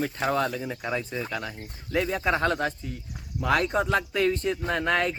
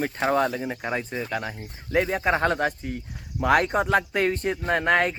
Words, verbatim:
मी ठरवा लग्न करायचं का नाही, लय बेकार हालत असती. मग ऐकावं लागतंय विषयच नाही, नाही